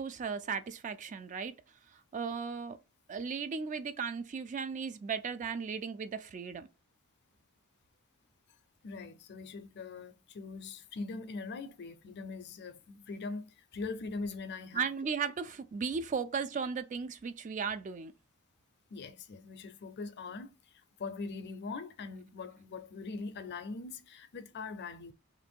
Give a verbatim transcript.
satisfaction, right? uh, Leading with the confusion is better than leading with the freedom. Right. So we should uh, choose freedom in a right way. Freedom is uh, freedom. Real freedom is when I have And to. we have to f- be focused on the things which we are doing. Yes, yes. We should focus on what we really want and what what really aligns with our value.